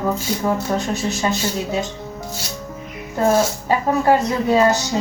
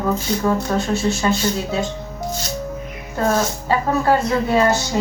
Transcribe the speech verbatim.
ভক্তি করতো শ্বশুর শাশুড়িদের। তো এখনকার যুগে আসে